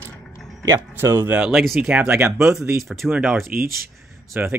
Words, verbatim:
yeah, so the Legacy cabs, I got both of these for two hundred dollars each. So I think